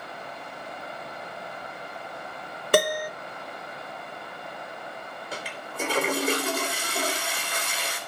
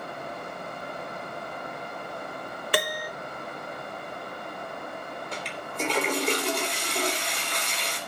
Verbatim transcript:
(no speech)